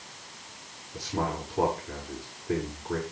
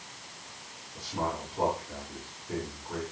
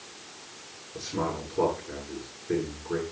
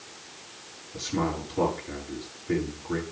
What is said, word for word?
A smile plucked at his thin, great